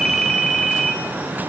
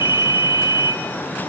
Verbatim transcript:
(no speech)